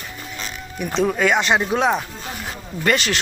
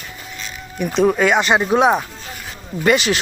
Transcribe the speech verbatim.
কিন্তু এই আষাঢ়িগুলা বেশি